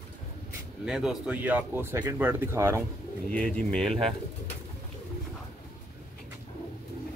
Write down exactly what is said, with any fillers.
ले दोस्तों, ये आपको सेकंड बर्ड दिखा रहा हूँ। ये जी मेल है,